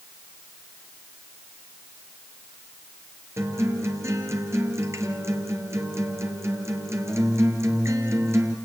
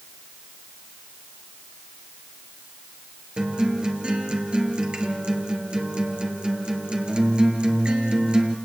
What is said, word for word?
(no speech)